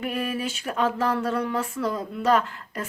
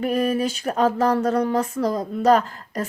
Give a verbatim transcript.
bilinçli adlandırılmasında